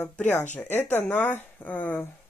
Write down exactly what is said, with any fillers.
пряжи. Это на